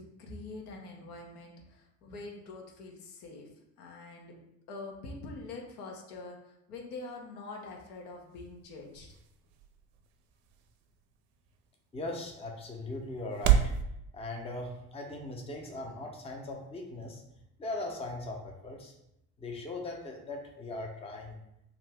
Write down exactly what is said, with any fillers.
create an environment where growth feels safe and uh, people live faster when they are not afraid of being judged. Yes, absolutely, you're right. And uh, I think mistakes are not signs of weakness, they are signs of efforts. They show that, that we are trying.